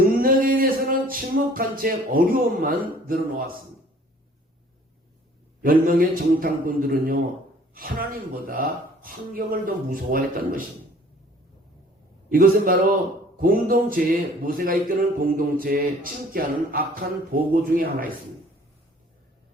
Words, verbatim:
능력에 대해서는 침묵한 채 어려움만 늘어놓았습니다. 열 명의 정탐꾼들은요, 하나님보다 환경을 더 무서워했던 것입니다. 이것은 바로 공동체에, 모세가 이끄는 공동체에 침체하는 악한 보고 중에 하나 있습니다.